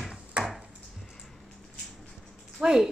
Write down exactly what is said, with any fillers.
Wait.